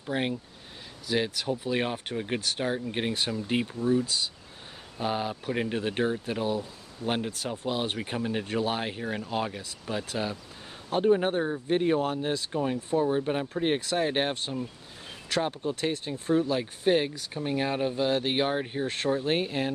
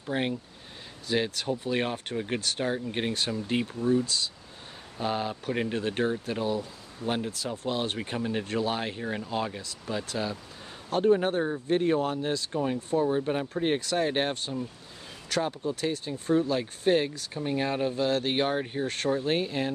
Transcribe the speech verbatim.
spring. It's hopefully off to a good start and getting some deep roots uh, put into the dirt that'll lend itself well as we come into July here in August. But uh, I'll do another video on this going forward, but I'm pretty excited to have some tropical tasting fruit like figs coming out of uh, the yard here shortly. And